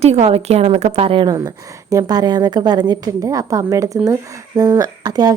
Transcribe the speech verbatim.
Tasty കോവയ്ക്കാണെന്നൊക്കെ പറയണമെന്ന് ഞാൻ പറയാമെന്നൊക്കെ പറഞ്ഞിട്ടുണ്ട്. അപ്പോൾ അമ്മയുടെ അടുത്ത് നിന്ന് അത്യാവശ്യം